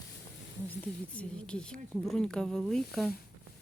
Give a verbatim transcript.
Ось дивіться, який брунька велика.